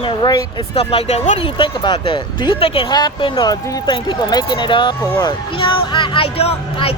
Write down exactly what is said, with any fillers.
rape and stuff like that. What do you think about that? Do you think it happened, or do you think people are making it up, or what? You know, I, I don't. I